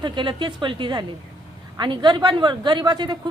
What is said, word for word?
केलं तेच पलटी झाली आणि गरिबांवर गरिबाचे ते खूप